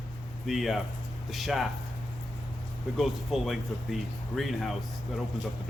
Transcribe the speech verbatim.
the, uh, the shaft that goes the full length of the greenhouse that opens up the